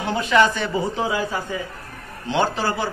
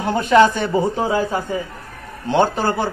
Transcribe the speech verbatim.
সমস্যা আছে, বহুতো ৰাইজ আছে। মোৰ তৰফৰ